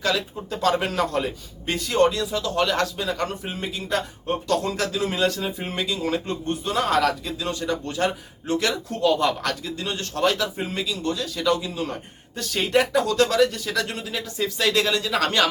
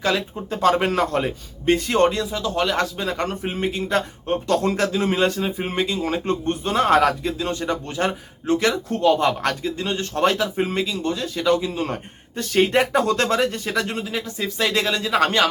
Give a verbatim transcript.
Collect করতে পারবেন না হলে, বেশি অডিয়েন্স হয়তো হলে আসবে না, কারণ ফিল্ম মেকিংটা তখনকার দিনও মৃণাল সেনের ফিল্ম মেকিং অনেক লোক বুঝতো না, আর আজকের দিনেও সেটা বোঝার লোকের খুব অভাব। আজকের দিনেও যে সবাই তার ফিল্ম মেকিং বোঝে সেটাও কিন্তু নয়। তো সেইটা একটা হতে পারে যে সেটার জন্য তিনি একটা সেফ সাইডে গেলেন যে না আমি